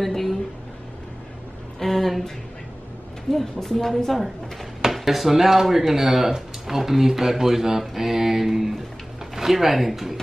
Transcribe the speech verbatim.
do, and yeah, we'll see how these are. So now we're gonna open these bad boys up and get right into it.